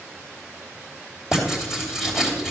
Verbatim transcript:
(no speech)